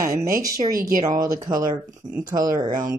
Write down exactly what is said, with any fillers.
And make sure you get all the color color um,